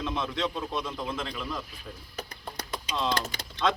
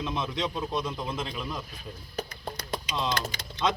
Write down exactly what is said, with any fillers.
ನಮ್ಮ ಹೃದಯಪೂರ್ವಕವಾದಂಥ ವಂದನೆಗಳನ್ನು ಅರ್ಪಿಸ್ತಾ ಇದ್ದೀನಿ.